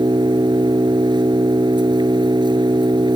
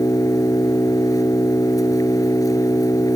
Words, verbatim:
(no speech)